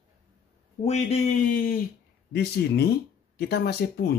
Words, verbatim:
Widih, di sini kita masih punya